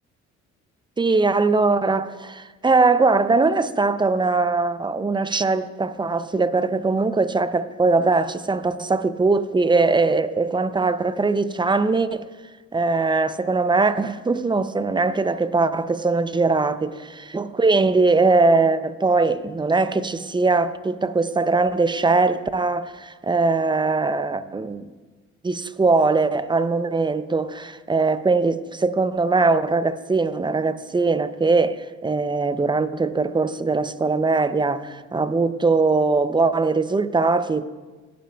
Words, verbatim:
Sì, allora, eh, guarda, non è stata una, una scelta facile perché comunque c'è che poi vabbè ci siamo passati tutti e, e- e quant'altro, tredici anni, eh, secondo me non so neanche da che parte sono girati. Quindi eh, poi non è che ci sia tutta questa grande scelta eh, di scuole al momento. Eh, quindi secondo me un ragazzino, una ragazzina che eh, durante il percorso della scuola media ha avuto buoni risultati,